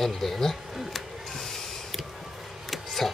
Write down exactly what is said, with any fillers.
なんだよね、うん、さあ